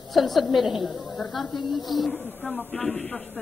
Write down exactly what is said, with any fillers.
संसद में रहेंगे। सरकार कह रही है कि सिस्टम अपना